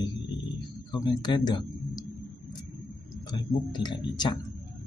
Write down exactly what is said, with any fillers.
thì không liên kết được, Facebook thì lại bị chặn.